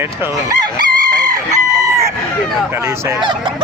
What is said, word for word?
Ito. Kalisay.